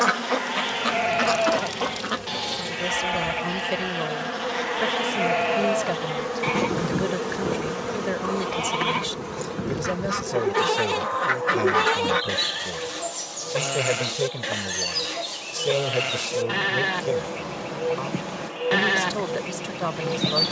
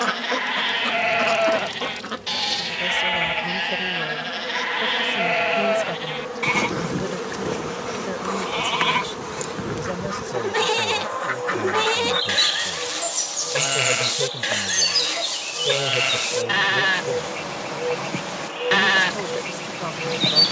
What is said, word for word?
In this rare, unfitting role, professing the Queen's government and the good of the country were their only considerations. It is unnecessary to say that the fourth island formed a perfect fort. Since they had been taken from the water, the sailor had bestowed great care upon its occupants. When he was told that Mister Daubeny, Lord